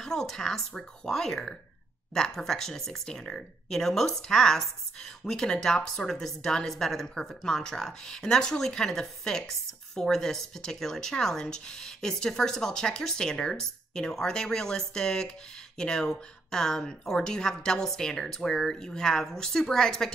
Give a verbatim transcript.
not all tasks require that perfectionistic standard. You know, most tasks, we can adopt sort of this done is better than perfect mantra. And that's really kind of the fix for this particular challenge, is to, first of all, check your standards. You know, are they realistic? You know, um, or do you have double standards where you have super high expectations